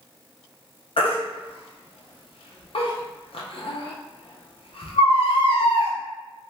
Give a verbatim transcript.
(no speech)